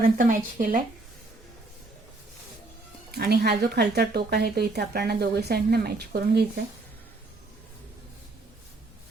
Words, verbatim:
पर्यंत मॅच केलाय आणि हा जो खालचा टोक आहे तो इथे आपल्याला दोघे साइडने मॅच करून घ्यायचा आहे.